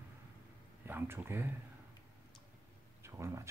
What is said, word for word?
양쪽에 저걸 맞춰.